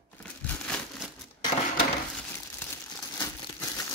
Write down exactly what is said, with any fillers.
(no speech)